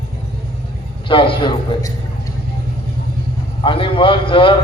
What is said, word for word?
चारशे रुपये. आणि मग जर